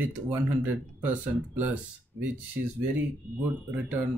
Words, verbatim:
with one hundred percent plus, which is very good return